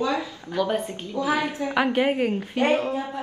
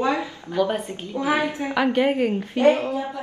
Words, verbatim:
Hvor var det ikke lige? Angegeng fire år.